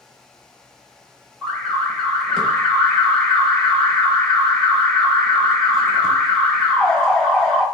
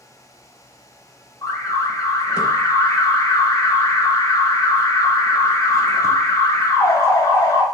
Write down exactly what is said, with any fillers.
(no speech)